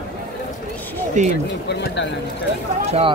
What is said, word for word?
तीन, ऊपर मत डालना, चार।